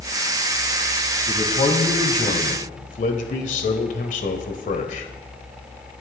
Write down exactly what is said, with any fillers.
With a party in the jungle, Fledgeby settled himself afresh.